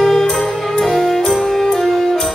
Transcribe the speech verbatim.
(no speech)